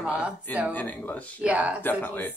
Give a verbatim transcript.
so, in, in English. Yeah, yeah definitely. So